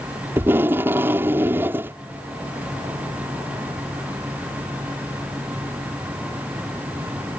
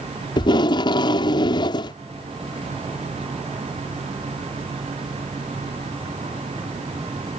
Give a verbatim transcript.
(no speech)